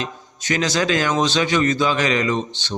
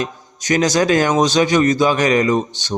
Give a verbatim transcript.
ရွှေနှစ်ဆယ်တရန်ကိုဆွဲဖြုတ်ယူသွားခဲ့တယ်လို့ဆို